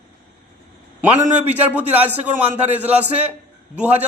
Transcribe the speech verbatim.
মাননীয় বিচারপতি রাজশেখর মান্থার এজলাসে দু হাজার